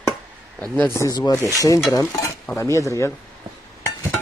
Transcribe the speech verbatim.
عندنا الزيت زوابع عشرين درهم، ربعمية ريال.